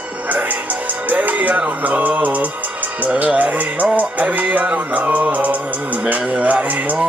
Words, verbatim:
Baby, I don't know. Baby, I don't know. Baby, I don't know. Baby, I don't know.